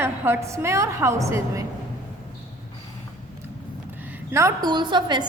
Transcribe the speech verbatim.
Huts में और houses में. Now tools of